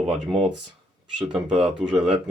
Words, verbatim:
moc przy temperaturze letniej.